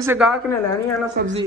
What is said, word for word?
से गा के ने लेनी है ना सब्जी